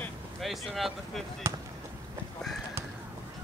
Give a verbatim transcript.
Racing out the fifty.